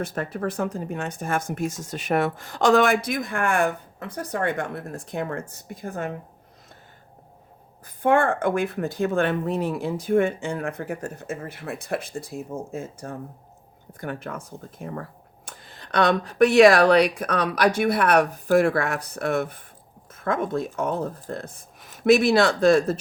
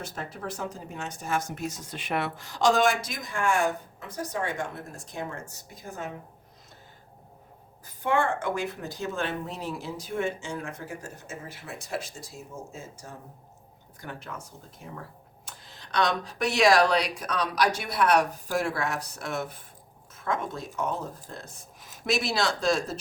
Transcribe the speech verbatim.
perspective or something. It'd be nice to have some pieces to show. Although I do have, I'm so sorry about moving this camera. It's because I'm far away from the table that I'm leaning into it, and I forget that if every time I touch the table, it um, it's gonna jostle the camera. Um, but yeah, like um, I do have photographs of probably all of this. Maybe not the the